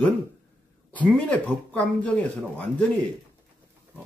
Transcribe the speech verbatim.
그건 국민의 법 감정에서는 완전히